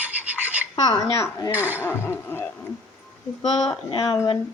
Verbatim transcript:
ആ ഞാൻ ഇപ്പോൾ ഞാൻ